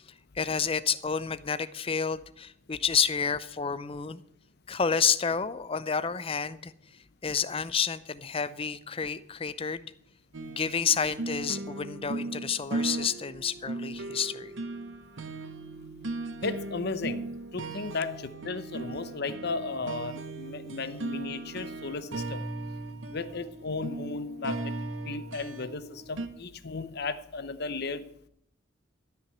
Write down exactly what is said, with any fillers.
It has its own magnetic field, which is rare for Moon. Callisto, on the other hand, is ancient and heavy cra- cratered, giving scientists a window into the solar system's early history. It's amazing to think that Jupiter is almost like a uh, mi- min- miniature solar system with its own moon, magnetic field, and weather system. Each moon adds another layer